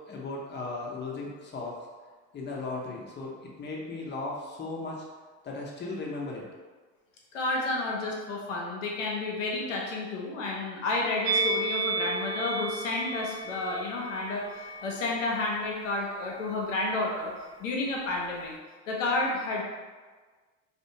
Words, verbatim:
about uh, losing socks in the lottery. So it made me laugh so much that I still remember it. Cards are not just for fun, they can be very touching too. And I read a story of a grandmother who sent us, uh, you know, hand a, uh, sent a handmade card uh, to her granddaughter during a pandemic. The card had